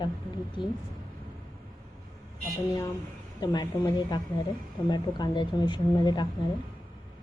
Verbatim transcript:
टाकलेली ती आपण या टोमॅटोमध्ये टाकणार आहे. टोमॅटो कांद्याच्या मिश्रणमध्ये टाकणार आहे.